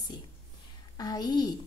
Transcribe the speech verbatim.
C. Aí,